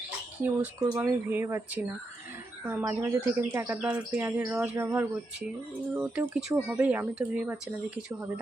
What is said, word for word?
কী use করবো আমি ভেবে পাচ্ছি না। মাঝে মাঝে থেকে থেকে এক আধবার পেঁয়াজের রস ব্যবহার করছি, ওতেও কিছু হবেই, আমি তো ভেবে পাচ্ছি না যে কিছু হবে।